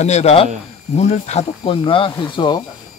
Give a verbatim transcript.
아내라 네. 문을 닫았거나 해서